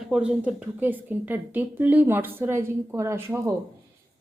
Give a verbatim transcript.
পর্যন্ত ঢুকে স্কিনটা ডিপলি ময়শ্চারাইজিং করা সহ